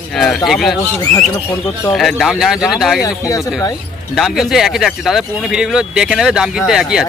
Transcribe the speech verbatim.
Phone করতে হবে, দাম জানার জন্য দাদা কিন্তু ফোন করতে হবে। দাম কিন্তু একই থাকছে দাদা, পুরোনো ভিডিওগুলো দেখে নেবে, দাম কিন্তু একই আছে।